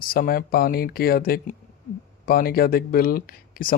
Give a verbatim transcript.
समय पानी की अधिक पानी के अधिक बिल की